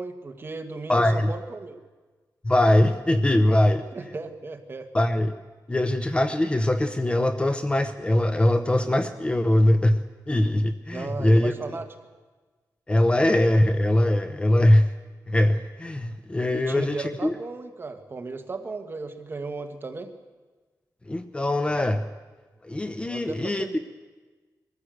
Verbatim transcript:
Porque domingo eu só Vai, moro pra mim. vai, vai, vai. E a gente racha de rir, só que assim, ela torce mais, ela, ela torce mais que eu, né? E, Não, e ela é mais aí fanática. ela é, ela é, ela é. é. E E o aí a time gente dela tá ri. bom, hein, cara. O Palmeiras tá bom. Ganhou, acho que ganhou ontem também. Então, né? E, Então até pra e, você. e